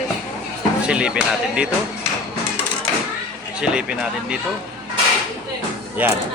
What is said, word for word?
Silipin natin dito. Silipin natin dito. Yan.